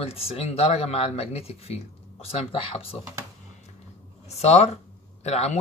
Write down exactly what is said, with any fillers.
تسعين درجة مع الماجنتيك فيلد، الكوساين بتاعها بصفر. صار العمود